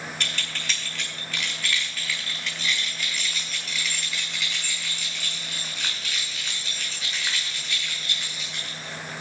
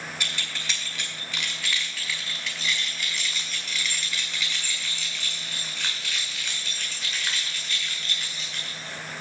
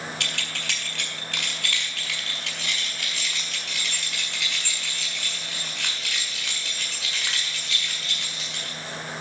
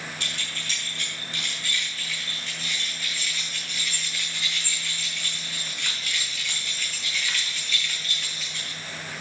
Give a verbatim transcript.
(no speech)